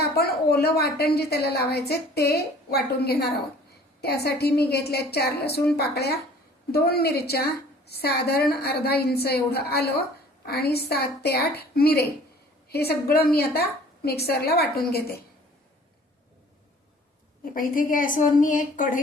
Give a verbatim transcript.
आपण ओलं वाटण जे त्याला लावायचे ते वाटून घेणार आहोत। त्यासाठी मी घेतल्या चार लसूण पाकळ्या, दोन मिरच्या, साधारण अर्धा इंच एवढं आलं आणि सात ते आठ मिरे। हे सगळं मी आता मिक्सरला वाटून घेते। इथे गॅसवर मी एक कढई